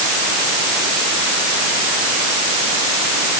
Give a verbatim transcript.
(no speech)